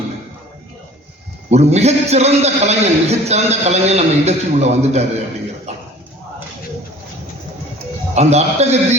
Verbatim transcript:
ஒரு மிகச்சிறந்த கலைஞன் மிகச்சிறந்த கலைஞன் நம்ம இண்டஸ்ட்ரிக்குள்ள வந்துட்டாரு அப்படிங்கிறது தான். அந்த அட்டகத்தி